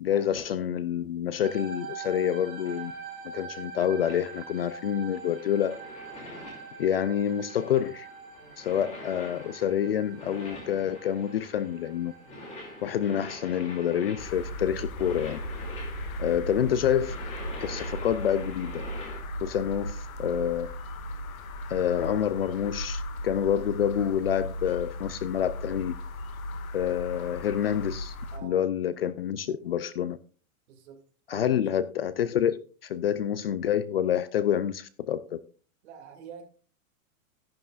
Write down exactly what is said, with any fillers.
جايز عشان المشاكل الأسرية برضو ما كانش متعود عليها. احنا كنا عارفين ان جوارديولا يعني مستقر، سواء آه، أسريا أو ك- كمدير فني، لأنه واحد من أحسن المدربين في, في تاريخ الكورة يعني. آه، طب أنت شايف الصفقات بقى الجديدة، خوسانوف، آه، آه، عمر مرموش، كانوا برضو جابوا لاعب آه، في نص الملعب تاني، آه، هرنانديز اللي هو اللي كان ناشئ برشلونة. بالظبط. هل هت- هتفرق في بداية الموسم الجاي ولا يحتاجوا يعملوا صفقات أكتر؟ لا هي